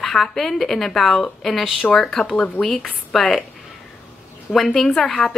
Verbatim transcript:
happened in about in a short couple of weeks, but when things are happening